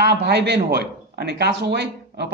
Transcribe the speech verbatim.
કાં ભાઈ બેન હોય અને કાં શું હોય